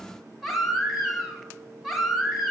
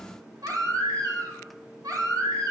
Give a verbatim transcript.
(no speech)